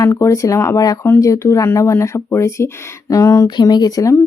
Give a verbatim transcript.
স্নান করেছিলাম, আবার এখন যেহেতু রান্না বান্না সব করেছি ঘেমে গেছিলাম।